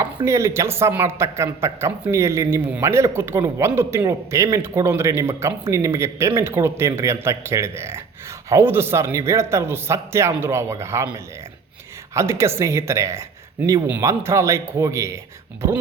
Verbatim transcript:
ಕಂಪ್ನಿಯಲ್ಲಿ ಕೆಲಸ ಮಾಡ್ತಕ್ಕಂಥ ಕಂಪ್ನಿಯಲ್ಲಿ ನಿಮ್ಮ ಮನೆಯಲ್ಲಿ ಕೂತ್ಕೊಂಡು ಒಂದು ತಿಂಗಳು ಪೇಮೆಂಟ್ ಕೊಡು ಅಂದರೆ ನಿಮ್ಮ ಕಂಪ್ನಿ ನಿಮಗೆ ಪೇಮೆಂಟ್ ಕೊಡುತ್ತೇನ್ರಿ ಅಂತ ಕೇಳಿದೆ. ಹೌದು ಸರ್, ನೀವು ಹೇಳ್ತಾ ಇರೋದು ಸತ್ಯ ಅಂದರು ಆವಾಗ. ಆಮೇಲೆ ಅದಕ್ಕೆ ಸ್ನೇಹಿತರೆ, ನೀವು ಮಂತ್ರಾಲಯಕ್ಕೆ ಹೋಗಿ ಬೃಂದ